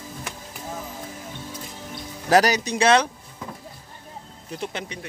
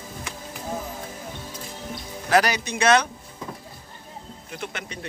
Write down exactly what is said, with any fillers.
Nggak ada yang tinggal. Tutupkan pintu.